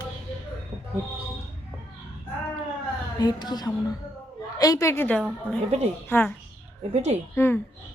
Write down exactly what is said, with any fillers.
ভেটকি খাবো না, এই পেটি দাও। এই পেটি? হ্যাঁ এই পেটি। হুম